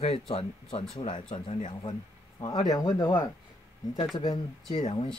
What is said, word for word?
可以转转出来，转成两分啊。啊，两分的话，你在这边接两分